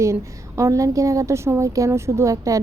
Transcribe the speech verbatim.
online কেনাকাটার সময় কেন শুধু একটা